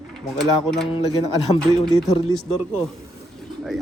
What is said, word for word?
Kung kailangan ko nang lagyan ng alambre yung dito release door ko.